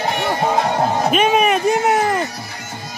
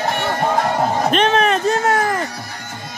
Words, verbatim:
Dime, dime.